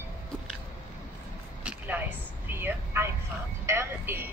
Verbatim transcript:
Gleis vier, Einfahrt R E.